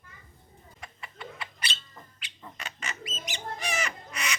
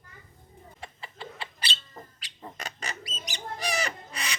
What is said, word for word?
(no speech)